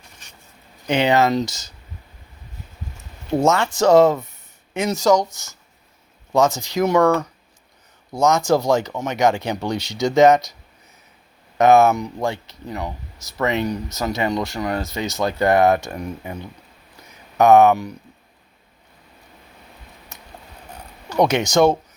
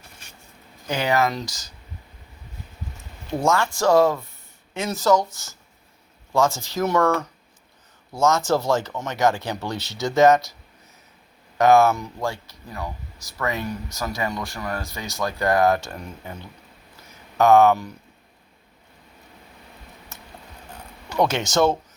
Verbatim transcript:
and lots of insults, lots of humor, lots of like, oh my God, I can't believe she did that. Um, like, you know, spraying suntan lotion on his face like that, and, and, um, okay, so